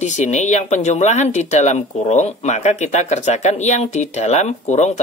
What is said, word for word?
di sini yang penjumlahan di dalam kurung, maka kita kerjakan yang di dalam kurung